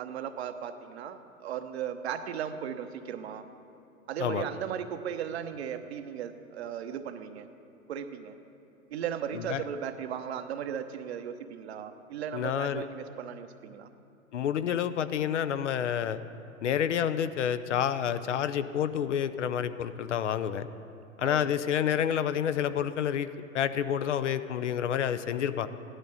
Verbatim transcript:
அந்த மாதிரிலாம் பா பார்த்தீங்கன்னா, அந்த பேட்டரிலாம் போயிடும் சீக்கிரமா. அதே மாரி ஆமா. அந்த மாரி குப்பைகள்லாம் நீங்க எப்படி நீங்க அ இது பண்ணுவீங்க? குறைப்பீங்க? இல்ல நம்ம பேட் ரீசார்ஜபிள் பேட்டரி வாங்கலாம். அந்த மாரி ஏதாச்சும் நீங்க யோசிப்பீங்களா? இல்ல நம்ம வேற நான் இன்வெஸ்ட் பண்ணலாம்னு யோசிப்பீங்களா? முடிஞ்ச அளவு பார்த்தீங்கன்னா, நம்ம நேரடியா வந்து ச சா சார்ஜ் போட்டு உபயோகிக்கிற மாரி பொருட்கள் தான் வாங்குவேன். ஆனா, அது சில நேரங்கள்ல பார்த்தீங்கன்னா, சில பொருட்கள ரீ பேட்டரி போட்டு தான் உபயோகிக்க முடியுங்கிற மாரி அது செஞ்சிருப்பான்.